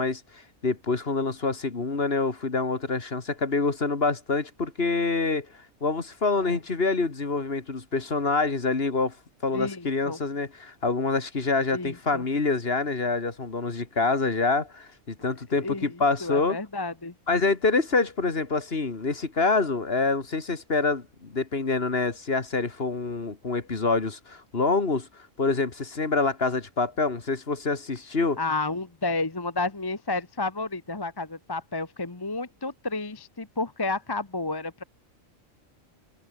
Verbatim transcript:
mas depois, quando lançou a segunda, né, eu fui dar uma outra chance e acabei gostando bastante, porque, igual você falou, né, a gente vê ali o desenvolvimento dos personagens ali, igual falou das Isso, crianças, né, algumas acho que já, já têm isso, famílias já, né, já, já são donos de casa já, de tanto tempo que isso, é passou. verdade. Mas é interessante, por exemplo, assim, nesse caso, é, não sei se você espera, dependendo, né, se a série for um, com episódios longos, por exemplo, você se lembra La Casa de Papel? Não sei se você assistiu. Ah, um dez, uma das minhas séries favoritas, La Casa de Papel. Fiquei muito triste porque acabou. Era